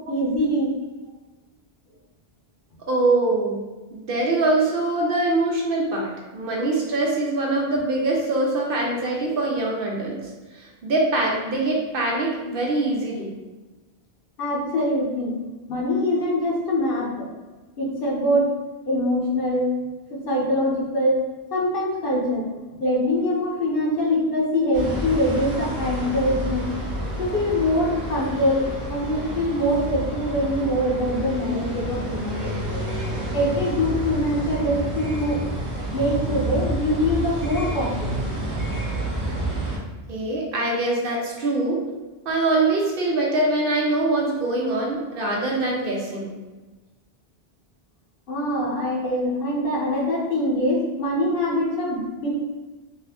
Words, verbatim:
easily. Oh, there is also the emotional part. Money stress is one of the biggest source of anxiety for young adults. They pa- they get panic very easily. Absolutely. Money isn't just a math, it's about emotional, psychological, sometimes culture. Learning about financial literacy helps you reduce anxiety. You feel more control and you feel more secure when you know about the management of finances. Every good financial decision you make today gives you the more confidence. Okay, I guess that's true. I always feel better when I know what's going on rather than guessing. Ah, and, uh, and the another thing is money habits are big